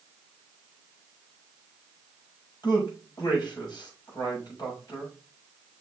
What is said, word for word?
"Good gracious!" cried the doctor.